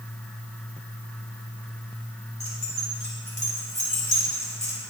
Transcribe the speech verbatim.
(no speech)